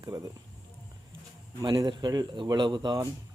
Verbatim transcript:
இருக்கிறது. மனிதர்கள் எவ்வளவுதான்